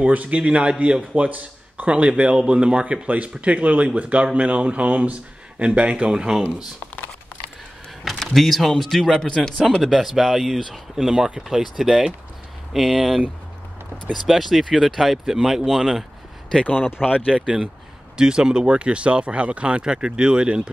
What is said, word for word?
To give you an idea of what's currently available in the marketplace, particularly with government-owned homes and bank-owned homes. These homes do represent some of the best values in the marketplace today, and especially if you're the type that might want to take on a project and do some of the work yourself or have a contractor do it and